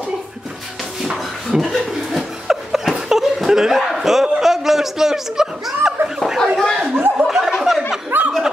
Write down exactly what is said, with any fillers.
oh, oh, close, close, close. I win! I win!